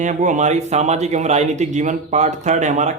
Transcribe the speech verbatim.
अब वो हमारी सामाजिक एवं राजनीतिक जीवन पार्ट थर्ड है हमारा